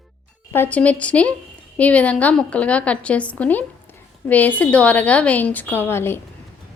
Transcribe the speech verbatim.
పచ్చిమిర్చిని ఈ విధంగా ముక్కలుగా కట్ చేసుకుని వేసి దోరగా వేయించుకోవాలి.